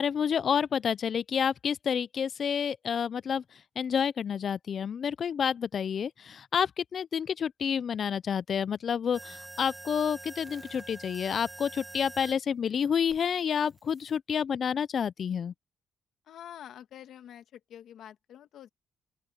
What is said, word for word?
बारे में मुझे और पता चले कि आप किस तरीके से अ, मतलब एन्जॉय करना चाहती हैं। मेरे को एक बात बताइए, आप कितने दिन की छुट्टी मनाना चाहते हैं? मतलब आपको कितने दिन की छुट्टी चाहिए? आपको छुट्टियाँ पहले से मिली हुई हैं या आप खुद छुट्टियाँ मनाना चाहती हैं? हाँ, अगर मैं छुट्टियों की बात करूँ तो